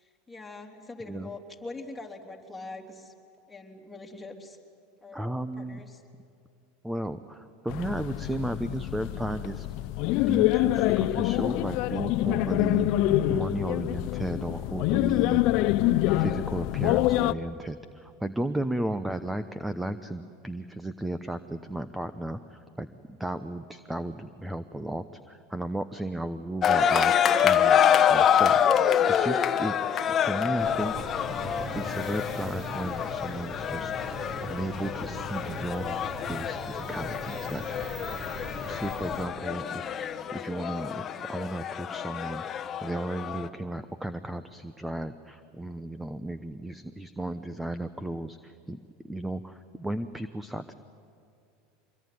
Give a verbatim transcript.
Yeah, it's definitely Yeah. difficult. What do you think are, like, red flags in relationships or Um, partners? well, for me, I would say my biggest red flag is being too superficial, like being overly money oriented or overly physical appearance oriented. Like, don't get me wrong, I'd like I'd like to be physically attracted to my partner. Like that would that would help a lot. And I'm not saying I would rule that out um per se. It's just it for me, I think it's a red flag when someone is just unable to see beyond those physicalities. Like, say for example, if if you wanna if I wanna approach someone and they're already looking like what kind of car does he drive? Um, you know, maybe he's he's not in designer clothes. He, you know, when people start